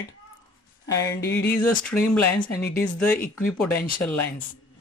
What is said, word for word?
and it is a stream lines and it is the equipotential lines.